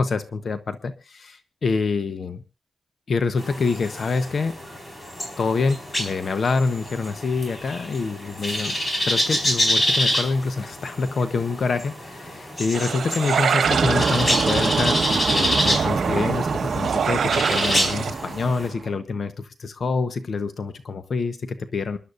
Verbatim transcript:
O sea, es punto y aparte. Y y resulta que dije: "¿Sabes qué? Todo bien". Me me hablaron y me dijeron así y acá, y me dijeron pero es que lo ahorita que me acuerdo, incluso me está dando como que un coraje. Y resulta que me dijeron: "¿Sabes qué? Pues ya no te vamos a poder dejar, este, que te inscribimos, que porque no sé qué, que porque hay unos españoles, y que la última vez tú fuiste host, y que les gustó mucho cómo fuiste, y que te pidieron"